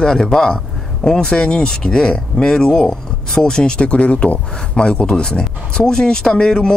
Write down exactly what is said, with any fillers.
であれば、音声認識でメールを送信してくれると、まあ、いうことですね。送信したメールも